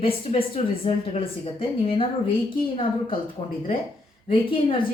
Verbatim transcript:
Best best ರಿಸಲ್ಟ್ಗಳು ಸಿಗುತ್ತೆ. ನೀವೇನಾದರೂ reiki ಏನಾದರೂ ಕಲ್ತ್ಕೊಂಡಿದ್ರೆ ರೇಖಿ ಎನರ್ಜಿ